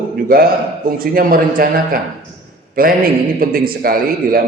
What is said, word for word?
juga fungsinya merencanakan. Planning ini penting sekali dalam